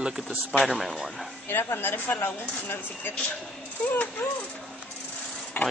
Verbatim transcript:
Look at the Spider-Man one. Era para andar en Palau en la bicicleta.